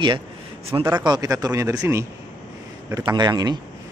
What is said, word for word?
ya. Sementara kalau kita turunnya dari sini, dari tangga yang ini,